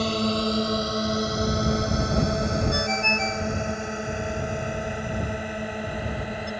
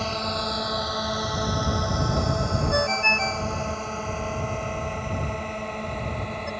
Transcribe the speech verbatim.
(no speech)